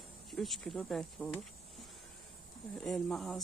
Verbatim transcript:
üç kilo belki olur. Elma az